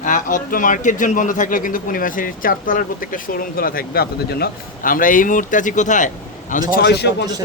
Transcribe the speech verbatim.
অত্র market zone বন্ধ থাকলেও কিন্তু পূর্ণিমাসের চারতলার প্রত্যেকটা শোরুম খোলা থাকবে আপনাদের জন্য। আমরা এই মুহূর্তে আছি কোথায়? আমাদের ছয়শো পঞ্চাশ